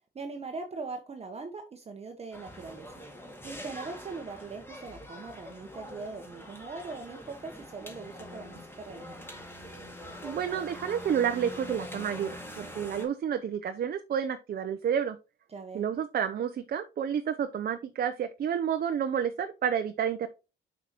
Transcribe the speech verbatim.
Me animaré a probar con lavanda y sonidos de naturaleza. ¿Y tener el celular lejos de la cama realmente ayuda a dormir mejor o no importa si solo lo uso para música relajante? Bueno, dejar el celular lejos de la cama ayuda, porque la luz y notificaciones pueden activar el cerebro. Ya Si lo veo. usas para música, pon listas automáticas y activa el modo no molestar para evitar interrupciones.